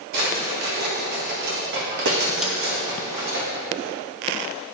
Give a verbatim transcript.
(no speech)